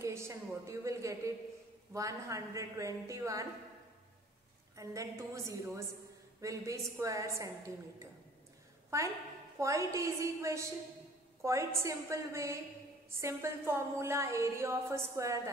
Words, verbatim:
multiplication both, you will get it one hundred twenty-one and then two zeros will be square centimeter. Fine. Quite easy question, quite simple way, simple formula, area of a square.